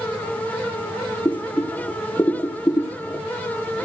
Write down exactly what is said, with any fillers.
(no speech)